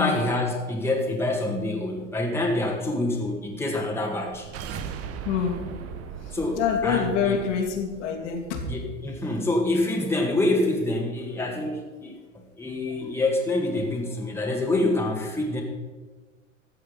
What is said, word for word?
He has, he gets, he buys some day old. By the time they are two weeks old, he gets another batch. Hmm. So that's, that's very creative by them. Yeah. Mm-hmm. So he feeds them. The way he feeds them, he, I think he, he, he explained it a bit to me that there's a way you can feed them